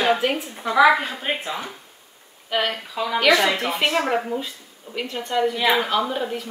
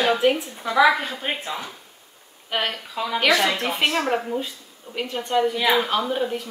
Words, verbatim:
Wat denkt het? Maar waar heb je geprikt dan? Uh, gewoon aan de Eerst zijkant. Op die vinger, maar dat moest op internet zeiden ze ja. doen een andere. Die is